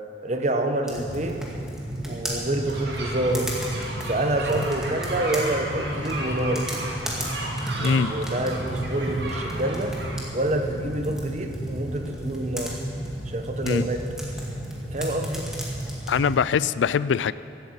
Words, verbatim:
رجع عمر للبيت وبنته في انتظاره، سألها شر الجنة ولا تجيب ونار؟ امم وده الأسبوع اللي مش الجنة ولا تجيبي دور جديد وممكن تدخلي النار عشان خاطر لو مات. فاهم قصدي؟ انا بحس بحب الحاجات